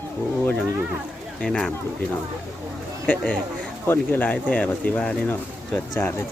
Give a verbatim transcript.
โอ้ยังอยู่ในน้ำอยู่พี่น้องคนคือหลายแท้ปฏิวัติเนาะเกิดจาก